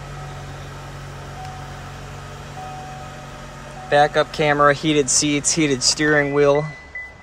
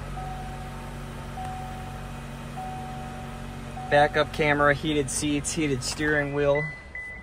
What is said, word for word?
Backup camera, heated seats, heated steering wheel,